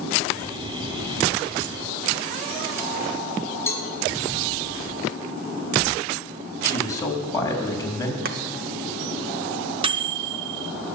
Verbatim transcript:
So quiet, like in bed.